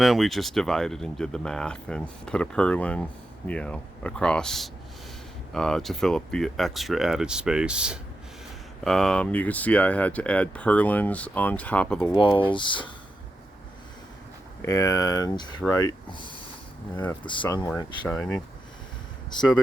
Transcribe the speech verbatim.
Then we just divided and did the math and put a purlin, you know, across uh, to fill up the extra added space. Um, you can see I had to add purlins on top of the walls. And right, yeah, if the sun weren't shining. So